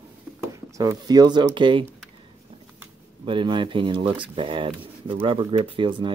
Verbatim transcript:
So it feels okay, but in my opinion, it looks bad. The rubber grip feels nice.